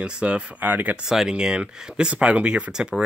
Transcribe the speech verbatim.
and stuff. I already got the siding in. This is probably gonna be here for temporary.